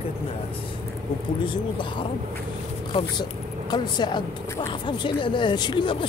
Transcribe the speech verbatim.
كتنعس وبوليزي ودحرم خمس قل ساعات راح فهم شي. انا هادشي اللي ما بغيتش